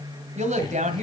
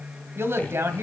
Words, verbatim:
You look down here.